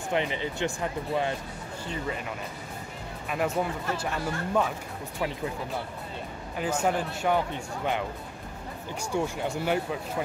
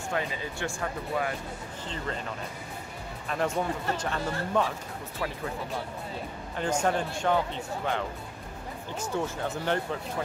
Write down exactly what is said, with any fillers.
explain it, it just had the word Hugh written on it. And there was one with a picture, and the mug was twenty quid for a mug. Yeah. And it was selling Sharpies as well. Extortionate. It was a notebook for twenty